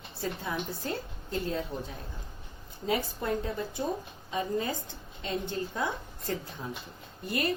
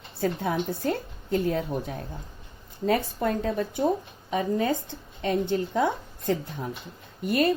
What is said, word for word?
सिद्धांत से क्लियर हो जाएगा। नेक्स्ट पॉइंट है बच्चों अर्नेस्ट एंजिल का सिद्धांत। ये